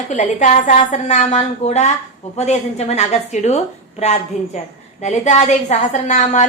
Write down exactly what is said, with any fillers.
లలితా సహస్రనామాలను కూడా ఉపదేశించమని అగస్త్యుడు ప్రార్థించాడు. లలితాదేవి సహస్రనామాలు